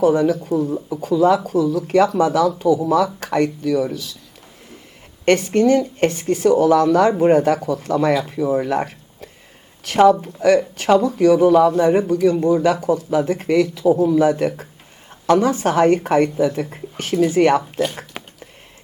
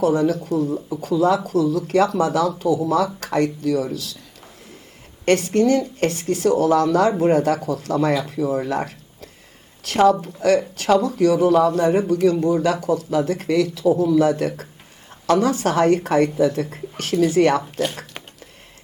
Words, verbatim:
olanı kul, kula kulluk yapmadan tohuma kayıtlıyoruz. Eskinin eskisi olanlar burada kodlama yapıyorlar. Çab, çabuk yorulanları bugün burada kodladık ve tohumladık. Ana sahayı kayıtladık, işimizi yaptık.